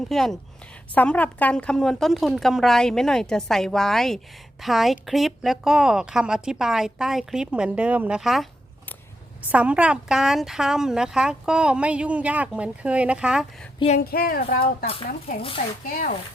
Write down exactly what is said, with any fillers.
เพื่อนๆสำหรับการคำนวณต้นทุนกำไรแม่หน่อยจะใส่ไว้ท้ายคลิปแล้วก็คำอธิบายใต้คลิปเหมือนเดิมนะคะสำหรับการทำนะคะก็ไม่ยุ่งยากเหมือนเคยนะคะเพียงแค่เราตักน้ำแข็งใส่แก้ว